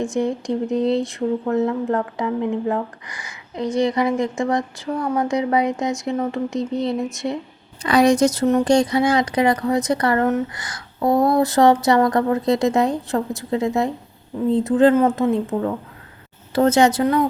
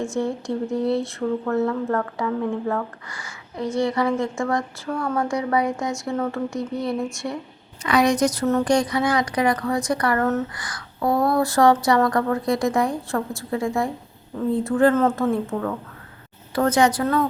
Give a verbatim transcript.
এই যে টিভি দিয়েই শুরু করলাম ব্লগটা, মিনি ব্লগ। এই যে এখানে দেখতে পাচ্ছ আমাদের বাড়িতে আজকে নতুন টিভি এনেছে। আর এই যে চুনুকে এখানে আটকে রাখা হয়েছে, কারণ ও সব জামা কাপড় কেটে দেয়, সব কিছু কেটে দেয়, ইঁদুরের মতনই পুরো। তো যার জন্য